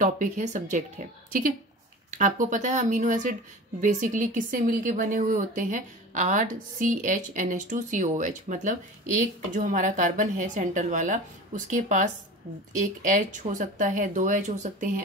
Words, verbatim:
Topic है, subject है, ठीक है। आपको पता है अमीनो एसिड बेसिकली किससे मिलके बने हुए होते हैं, R C H N H two सी ओ एच, मतलब एक जो हमारा कार्बन है सेंट्रल वाला, उसके पास एक एच हो सकता है, दो एच हो सकते हैं,